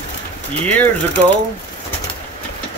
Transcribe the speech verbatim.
years ago,